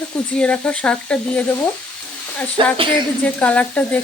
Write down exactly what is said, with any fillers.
কুচিয়ে রাখা শাকটা দিয়ে দেবো। আর শাকের যে কালারটা দেখ